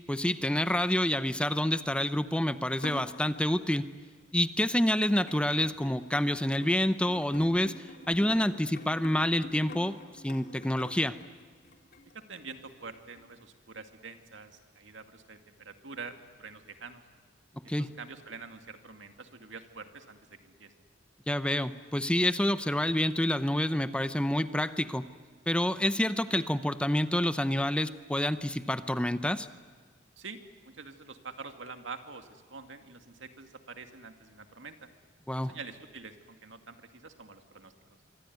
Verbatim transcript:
pues sí, tener radio y avisar dónde estará el grupo me parece bastante útil. ¿Y qué señales naturales como cambios en el viento o nubes ayudan a anticipar mal el tiempo sin tecnología? Fíjate en viento fuerte, nubes oscuras y densas, caída brusca de temperatura, truenos lejanos. Okay. Estos cambios suelen anunciar tormentas o lluvias fuertes antes de que empiecen. Ya veo. Pues sí, eso de observar el viento y las nubes me parece muy práctico. Pero ¿es cierto que el comportamiento de los animales puede anticipar tormentas? Sí, muchas veces los pájaros vuelan bajo o se esconden y los insectos desaparecen antes de una tormenta. Wow. Son señales útiles, aunque no tan precisas como los pronósticos.